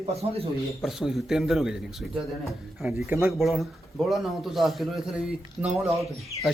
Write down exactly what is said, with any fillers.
ਪਰਸੋਂ ਦੀ ਸੂਈ ਹੈ। ਪਰਸੋਂ ਦੀ ਸੂਈ, ਤਿੰਨ ਦਿਨ ਹੋ ਗਏ ਜੀ ਸੂਈ। ਹਾਂਜੀ, ਕਿੰਨਾ ਕੁ ਬੋਲਾ ਹੁਣ? ਬੋਲਾ ਨੌ ਤੋਂ ਦਸ ਕਿਲੋ ਇਸ ਲਈ ਨੌ ਲਾਓ ਤੁਸੀਂ।